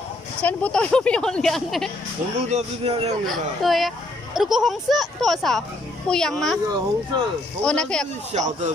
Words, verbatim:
全部都有漂亮的。全部都是漂亮的吧？对呀。如果红色多少？不一样吗？那个红色，红色是小的。